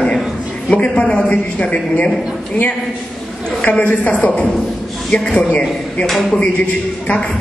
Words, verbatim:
Mogę pana odwiedzić na biegunie? Nie. Kamerzysta, stop. Jak to nie? Miał pan powiedzieć tak?